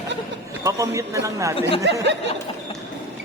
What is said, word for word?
Papamute na lang natin.